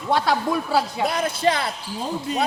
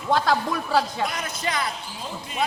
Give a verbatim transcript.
What a bullfrog shot. What a shot. Movie.